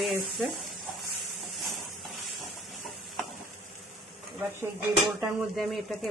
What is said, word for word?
এসছে। এবার সেই যে বোলটার মধ্যে আমি এটাকে